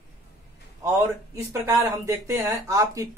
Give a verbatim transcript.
और इस प्रकार हम देखते हैं आपकी